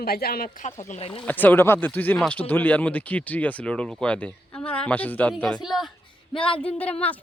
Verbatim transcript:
আচ্ছা ওটা বাদ দে, তুই যে মাছটা ধরলি এর মধ্যে কি ট্রিক আছিল ওটা কয়া দে। আমার মাছ যদি আর ধরে মেলা দিন ধরে মাছ